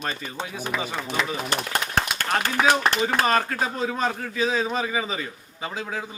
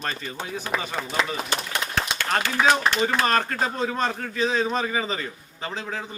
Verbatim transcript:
മാറ്റിയത് വലിയ സന്തോഷമാണ്. നമ്മൾ അതിൻ്റെ ഒരു മാർക്ക് ഇട്ടപ്പോൾ ഒരു മാർക്ക് കിട്ടിയത് ഏത് മാർക്കിനാണെന്ന് അറിയോ? നമ്മുടെ ഇവിടെ